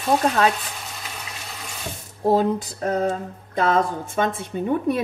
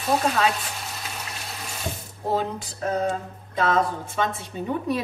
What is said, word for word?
vorgeheizt und äh, da so zwanzig Minuten hier